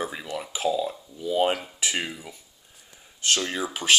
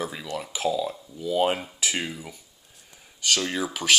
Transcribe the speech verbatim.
whatever you want to call it. One, two. So your percent